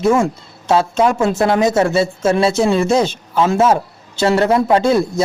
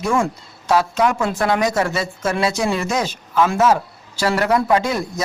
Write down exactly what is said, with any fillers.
घेऊन तात्काळ पंचनामे करण्याचे निर्देश आमदार चंद्रकांत पाटील